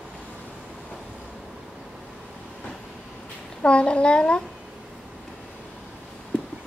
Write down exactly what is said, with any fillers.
Rồi, lại lên đó.